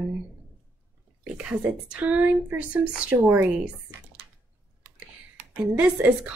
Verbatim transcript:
because it's time for some stories. And this is